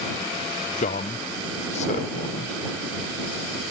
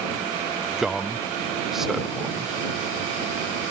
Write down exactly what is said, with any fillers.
Gum, said Holmes.